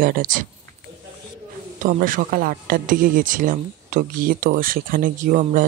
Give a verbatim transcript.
ঘাট আছে। তো আমরা সকাল আটটার দিকে গেছিলাম, তো গিয়ে তো সেখানে গিয়েও আমরা